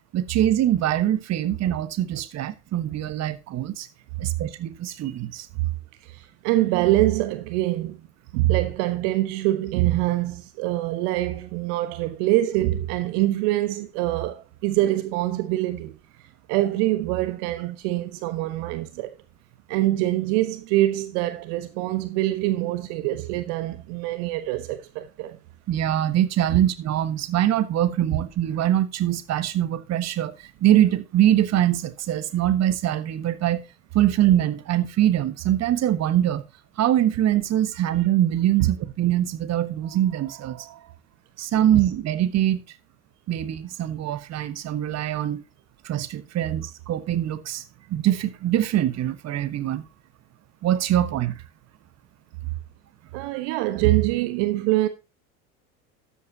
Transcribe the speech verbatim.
But chasing viral fame can also distract from real life goals, especially for students. And balance again, like content should enhance uh, life, not replace it, and influence uh, is a responsibility. Every word can change someone's mindset, and Gen Z treats that responsibility more seriously than many others expected. Yeah, they challenge norms. Why not work remotely? Why not choose passion over pressure? They re- redefine success not by salary but by fulfillment and freedom. Sometimes I wonder how influencers handle millions of opinions without losing themselves. Some meditate, maybe some go offline, some rely on trusted friends. Coping looks diffi- different, you know, for everyone. What's your point? Uh, yeah, Gen Z influence